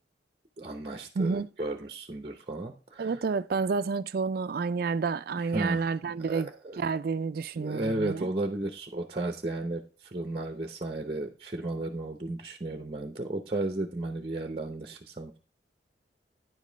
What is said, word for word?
Hı anlaştığı hı. görmüşsündür falan. Evet evet, ben zaten çoğunu aynı yerden aynı Ha, yerlerden bile geldiğini düşünüyorum evet hani. olabilir. O tarz yani fırınlar vesaire firmaların olduğunu düşünüyorum ben de. O tarz dedim hani bir yerle anlaşırsam.